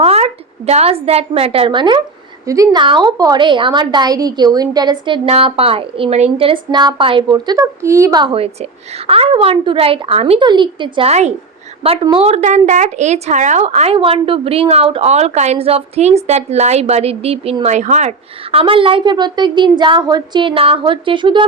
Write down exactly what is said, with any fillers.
What does that matter, মানে যদি নাও পড়ে আমার ডায়েরি, কেউ ইন্টারেস্টেড না পায়, মানে ইন্টারেস্ট না পায় পড়তে, তো কী বা হয়েছে। আই ওয়ান্ট টু রাইট, আমি তো লিখতে চাই। বাট মোর দ্যান দ্যাট, এছাড়াও I want to bring out all kinds of things that lie buried deep in my heart, আমার লাইফে প্রত্যেক দিন যা হচ্ছে না হচ্ছে শুধু